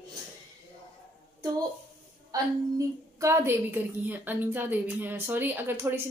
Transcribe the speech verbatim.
तो अनिका देवी करके हैं, अनिका देवी हैं, सॉरी अगर थोड़ी सी